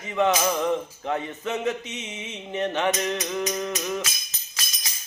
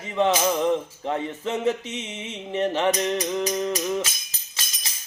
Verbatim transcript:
जीवा काय संगती नेणार।